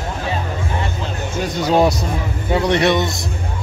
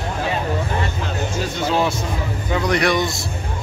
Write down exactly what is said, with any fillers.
This is awesome. Beverly Hills